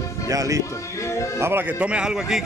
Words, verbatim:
Ya, listo. Ahora que tomes algo aquí.